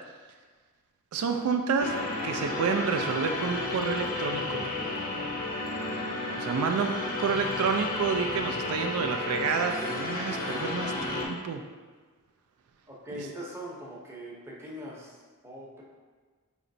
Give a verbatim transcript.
Son juntas que se pueden resolver con un correo electrónico. O sea, manda un correo electrónico, di que nos está yendo de la fregada, pero no tienes problemas tiempo. Ok, estas son como que pequeñas o